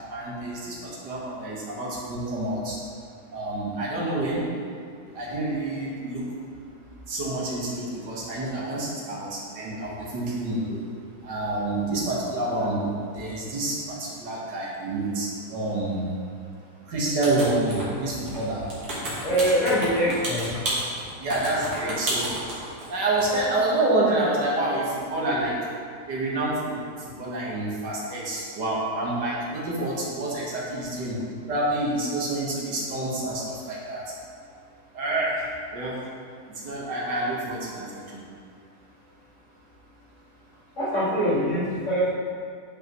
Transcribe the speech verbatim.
and there's this particular one that is about to come out. Um, I don't know him. I didn't really look so much into it because I know that once it's out, then I'll definitely know. Um, this particular one, there is this particular guy in it, um, Christian Ronaldo, this footballer. Yeah, that's great. So I was I was not wondering, I was like, wow, a footballer, like a renowned footballer in Fast X. Wow, I'm like looking forward to what exactly he's doing. Probably he's also into the stunts and stuff like that. Uh, well, it's not, I, I look forward to that actually. What's happening?